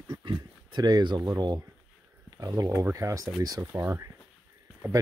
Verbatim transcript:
today is a little, a little overcast, at least so far.